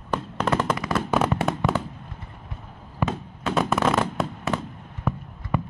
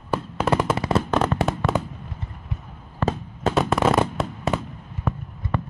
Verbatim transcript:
(no speech)